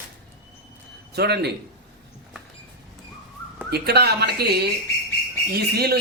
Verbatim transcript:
చూడండి ఇక్కడ మనకి ఈ సీలు